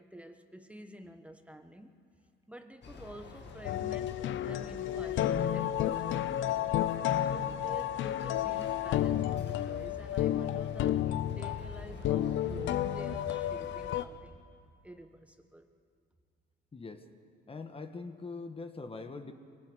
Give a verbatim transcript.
their species in understanding, but they could also fragment them into isolated groups. Their future seems barren on the choice, and I wonder that if they realize how slowly they are shaping something irreversible. Yes, and I think uh, their survival depends